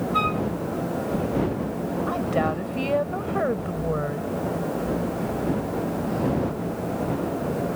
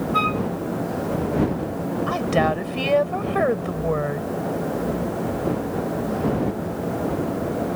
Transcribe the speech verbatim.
I doubt if he ever heard the word.